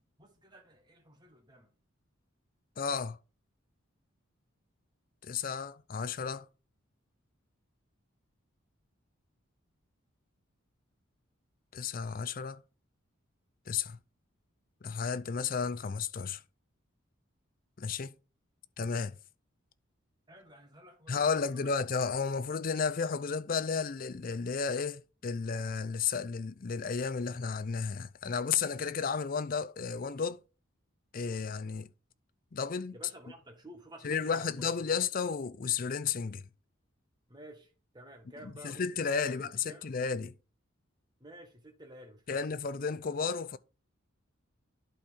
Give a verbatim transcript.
بص كده ايه الحروف اللي قدامك؟ اه، تسعة، عشرة. تسعة، عشرة، تسعة، لحد مثلا خمستاشر. ماشي. تمام. حلو، يعني ظهر لك حجوزات هقول لك كتير بقى. دلوقتي، اه هو المفروض انها في حجوزات بقى اللي هي اللي هي ايه لل... للس... لل... للايام اللي احنا قعدناها. يعني انا بص، انا كده كده عامل وان دو... وان دوت، إيه يعني، دبل. يا باشا براحتك، شوف شوف عشان ما سرير واحد تزهقش. دبل يا اسطى و... وسريرين سنجل. ماشي تمام، كام في بقى؟ ست قول ليالي كام بقى، ست كام. ليالي. ماشي ست ليالي مش كأن كام. فردين كبار وفرد.